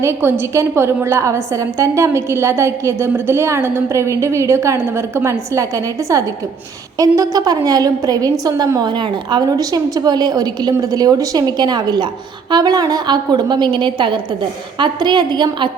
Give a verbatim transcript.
കൊഞ്ചിക്കാൻ പോലുമുള്ള അവസരം തൻ്റെ അമ്മയ്ക്ക് ഇല്ലാതാക്കിയത് മൃദുലയാണെന്നും പ്രവീണിൻ്റെ വീഡിയോ കാണുന്നവർക്ക് മനസ്സിലാക്കാനായിട്ട് സാധിക്കും. എന്തൊക്കെ പറഞ്ഞാലും പ്രവീൺ സ്വന്തം മോനാണ്. അവനോട് ക്ഷമിച്ച പോലെ ഒരിക്കലും മൃദുലയോട് ക്ഷമിക്കാനാവില്ല. അവളാണ് ആ കുടുംബം ഇങ്ങനെ തകർത്തത്. അത്രയധികം